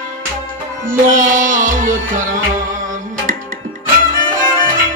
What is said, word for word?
ਲਾਲ ਕਰਾਂ